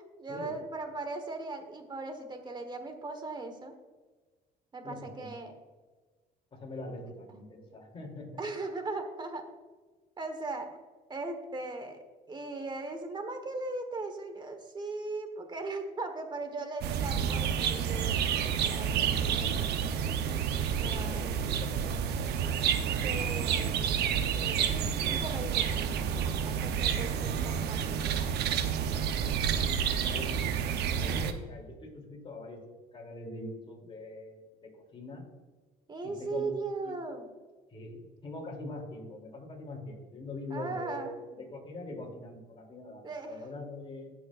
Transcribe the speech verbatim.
Yo me preparé cereal y pobrecito que le di a mi esposo eso. Me pasa que... Pásame la receta condensada. O sea, este... Y él dice, ¿nada más que le diste eso? Y yo, sí, porque era rápido, pero yo le di la... Yo estoy suscrito a varios canales de YouTube de, de cocina. ¿En serio? Sí, tengo casi más tiempo, me paso casi más tiempo viendo vídeos ah. de, de cocina que cocinando. Por la primera, sí.